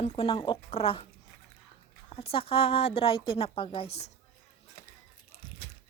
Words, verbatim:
ko ng okra at saka dry tea na pa guys.